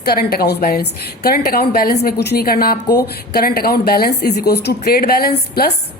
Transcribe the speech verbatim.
Current account balance. Current account balance में कुछ नहीं करना आपको। Current account balance is equal to trade balance plus